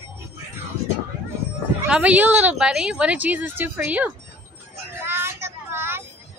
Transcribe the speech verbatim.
How about you, little buddy? What did Jesus do for you?